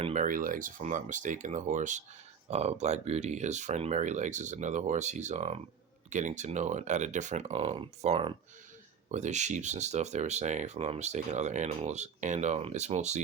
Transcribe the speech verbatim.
Merrylegs, if I'm not mistaken, the horse. Uh, Black Beauty, his friend Merrylegs is another horse he's um getting to know at a different um farm where there's sheep and stuff, they were saying, if I'm not mistaken, other animals. And um it's mostly